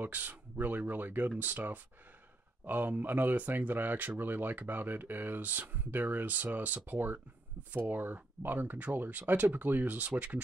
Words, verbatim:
looks really, really good and stuff. Um, another thing that I actually really like about it is there is uh, support for modern controllers. I typically use a Switch controller.